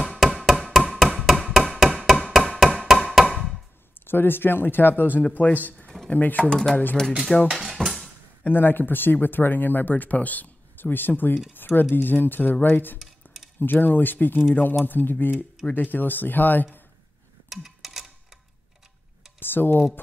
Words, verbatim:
So I just gently tap those into place and make sure that that is ready to go. And then I can proceed with threading in my bridge posts. So we simply thread these in to the right. And generally speaking, you don't want them to be ridiculously high. So we'll